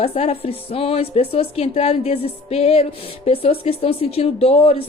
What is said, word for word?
passar aflições, pessoas que entraram em desespero, pessoas que estão sentindo dores